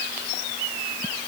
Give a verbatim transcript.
(no speech)